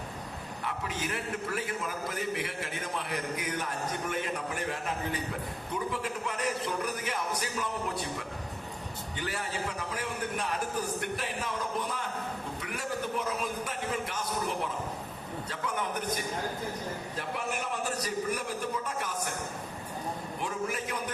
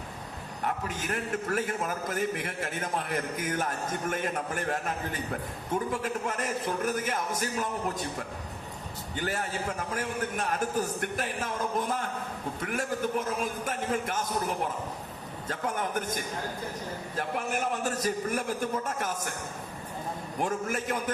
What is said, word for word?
அப்படி இரண்டு பிள்ளைகள் வளர்ப்பதே மிக கடினமாக இருக்கு. இதுல அஞ்சு பிள்ளைகள் நம்மளே வேண்டாம் சொல்லி இப்ப குடும்ப கட்டுப்பாடே சொல்றதுக்கே அவசியம் இல்லாம போச்சு இப்ப இல்லையா. இப்ப நம்மளே வந்து அடுத்த திட்டம் என்ன வர போனா பிள்ளை பெற்று போறவங்களுக்கு தான் இனிமேல் காசு கொடுக்க போறோம். ஜப்பான்ல வந்துருச்சு, ஜப்பான்ல எல்லாம் வந்துருச்சு, பிள்ளை பெற்று போட்டா காசு. ஒரு பிள்ளைக்கு வந்து